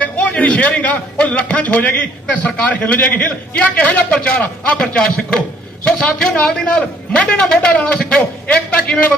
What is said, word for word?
ਉਹ ਜਿਹੜੀ ਸ਼ੇਅਰਿੰਗ ਆ ਉਹ ਲੱਖਾਂ 'ਚ ਹੋ ਜਾਏਗੀ ਤੇ ਸਰਕਾਰ ਹਿੱਲ ਜਾਏਗੀ। ਹਿੱਲ ਕੀ ਆ ਕਿਹੋ ਜਿਹਾ ਪ੍ਰਚਾਰ ਆ? ਆ ਪ੍ਰਚਾਰ ਸਿੱਖੋ। ਸੋ ਸਾਥੀਓ, ਨਾਲ ਦੀ ਨਾਲ ਮੋਢੇ ਨਾਲ ਮੋਢਾ ਲਾਉਣਾ ਸਿੱਖੋ। ਏਕਤਾ ਕਿਵੇਂ